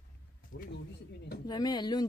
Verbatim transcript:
그다음에 룬